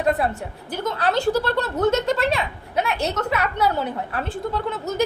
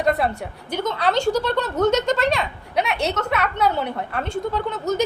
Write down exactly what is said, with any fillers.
চামচা, যেরকম আমি সুতোপার কোনো ভুল দেখতে পাই না, না না এই কথাটা আপনার মনে হয়, আমি সুতোপার কোনো ভুল